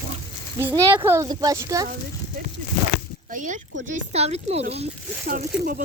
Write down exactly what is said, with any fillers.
Biz ne yakaladık başka? Hayır, koca istavrit mi olur? İstavritin babası.